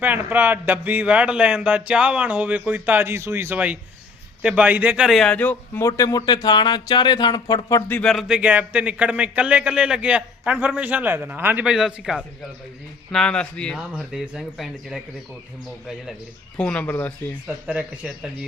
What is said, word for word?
ਭੈਣ ਭਰਾ ਡੱਬੀ ਵੈੜ ਲੈਣ ਦਾ ਚਾਹਵਾਨ ਹੋਵੇ ਕੋਈ ਤਾਜੀ ਸੂਈ ਸਵਾਈ ਤੇ ਬਾਈ ਦੇ ਘਰੇ ਆ ਜਾਓ। ਮੋਟੇ ਮੋਟੇ ਥਾਣਾ ਚਾਰੇ ਥਾਣ ਫੁੱਟ ਫੁੱਟ ਦੀ ਵਿਰਲ ਤੇ ਗੈਪ ਤੇ ਨਿਕੜਵੇਂ ਕੱਲੇ ਕੱਲੇ ਲੱਗਿਆ ਇਨਫੋਰਮੇਸ਼ਨ ਲੈ ਦੇਣਾ। ਹਾਂਜੀ ਬਾਈ ਸਤਿ ਸ਼੍ਰੀ ਅਕਾਲ। ਸਤਿ ਸ਼੍ਰੀ ਅਕਾਲ ਬਾਈ ਜੀ। ਨਾਮ ਦੱਸ ਦਈਏ। ਨਾਮ ਹਰਦੇਵ ਸਿੰਘ, ਪਿੰਡ ਚੜੈਕ ਦੇ ਕੋਠੇ, ਮੋਗਾ ਜ਼ਿਲ੍ਹਾ ਵੀਰੇ। ਫੋਨ ਨੰਬਰ ਦੱਸ ਦਈਏ। ਸੱਤਰ ਇੱਕ ਛਿਹੱਤਰ ਜੀ